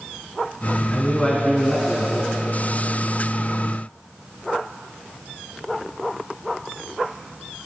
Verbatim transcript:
Ini wajib banget ya.